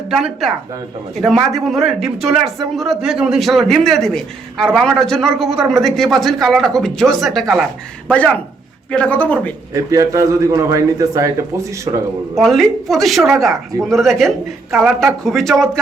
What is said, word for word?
ডানেরটা এটা মাদি বন্ধুরা ডিম চলে আসছে বন্ধুরা, দুই একের মধ্যে ইনশাআল্লাহ ডিম দিয়ে দিবে। আর বামাটা হচ্ছে নর কবুতর, আমরা দেখতে পাচ্ছেন কালারটা খুবই জোস একটা কালার। ভাইজান পেয়ারটা কত পড়বে? এই পেয়ারটা যদি কোনো ভাই নিতে চায় এটা পঁচিশশো টাকা পড়বে, অনলি পঁচিশশো টাকা। বন্ধুরা দেখেন কালারটা খুবই চমৎকার।